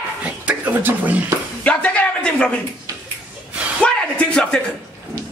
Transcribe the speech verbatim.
I take everything from you. You have taken everything from me. What are the things you have taken?